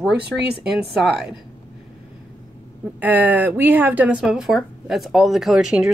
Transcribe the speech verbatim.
groceries inside. Uh, we have done this one before. That's all the color changers